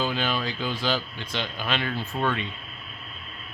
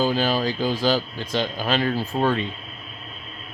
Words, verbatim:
now it goes up. It's at one hundred forty.